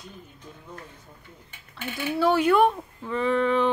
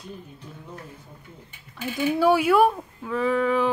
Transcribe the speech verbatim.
I don't know you, bro.